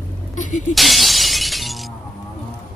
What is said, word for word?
(no speech)